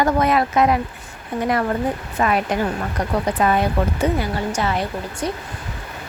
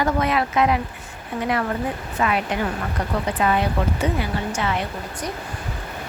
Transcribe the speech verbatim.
അത് പോയ ആൾക്കാരാണ്. അങ്ങനെ അവിടുന്ന് സായട്ടനും മക്കൾക്കൊക്കെ ചായ കൊടുത്ത് ഞങ്ങളും ചായ കുടിച്ച്